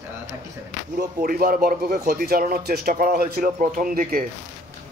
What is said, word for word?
Thirty seven. পুরো পরিবারবর্গকে ক্ষতি চালানোর চেষ্টা করা হয়েছিল প্রথম দিকে।